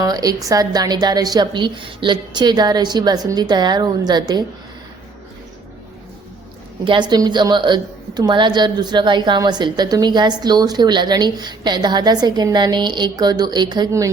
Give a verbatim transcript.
एक साथ दाणेदार अशी आपली लच्छेदार अशी बासुंदी तयार होऊन जाते। गॅस तुम्ही तुम्हाला जर दुसरं काही काम असेल तर तुम्ही गॅस स्लो ठेवलात आणि दहा दहा सेकंदाने एक दो एक एक मिनिट